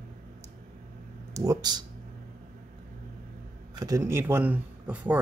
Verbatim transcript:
Whoops. If I didn't need one before,